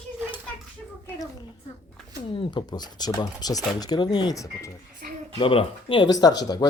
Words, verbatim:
Tak krzywo kierownica. Hmm, po prostu trzeba przestawić kierownicę. Poczekaj. Dobra, nie, wystarczy tak.